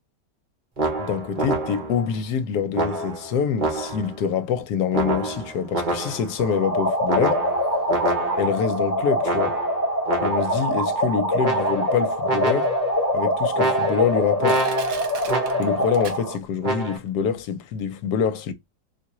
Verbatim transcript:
D'un côté, tu es obligé de leur donner cette somme s'ils te rapportent énormément aussi, tu vois. Parce que si cette somme, elle va pas au footballeur, elle reste dans le club, tu vois. Et on se dit, est-ce que le club ne vole pas le footballeur avec tout ce que le footballeur lui rapporte? Et le problème, en fait, c'est qu'aujourd'hui, les footballeurs, c'est plus des footballeurs. C'est